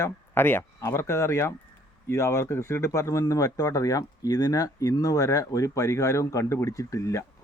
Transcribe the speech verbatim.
അറിയാം, അവർക്കതറിയാം. ഇത് അവർക്ക് കൃഷി ഡിപ്പാർട്ട്മെൻറ്റിന് വ്യക്തമായിട്ട് അറിയാം. ഇതിന് ഇന്ന് വരെ ഒരു പരിഹാരവും കണ്ടുപിടിച്ചിട്ടില്ല.